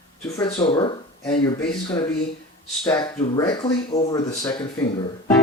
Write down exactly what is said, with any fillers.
two frets over, and your bass is going to be stacked directly over the second finger.